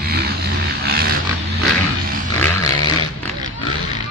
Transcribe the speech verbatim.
(no speech)